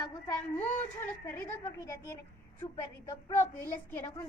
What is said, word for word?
Me gustan mucho los perritos porque ya tienen su perrito propio y les quiero contar.